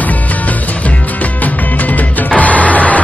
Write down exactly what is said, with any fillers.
(no speech)